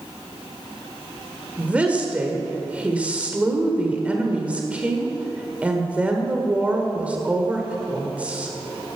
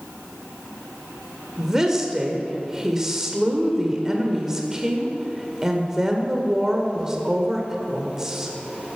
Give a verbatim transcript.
This day he slew the enemy's king, and then the war was over at once.